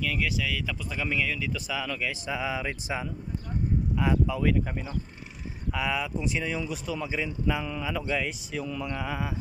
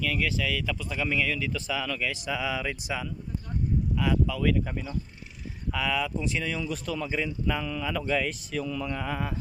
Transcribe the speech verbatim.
Ngayon guys ay tapos na kami ngayon dito sa ano guys sa Red Sun at pauwi na kami no. At kung sino yung gusto mag-rent ng ano guys yung mga